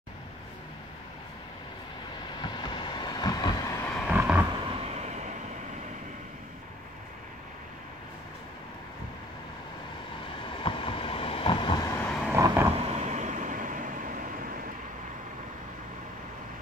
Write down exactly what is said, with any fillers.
(no speech)